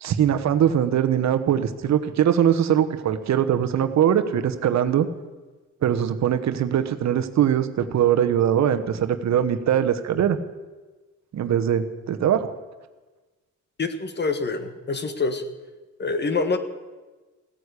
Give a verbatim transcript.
sin afán de ofender ni nada por el estilo, que quieras o no, eso es algo que cualquier otra persona puede haber hecho, ir escalando, pero se supone que el simple hecho de tener estudios te pudo haber ayudado a empezar de perdido a mitad de la escalera, en vez de desde abajo. Y es justo eso, Diego, es justo eso. Eh, y no, no,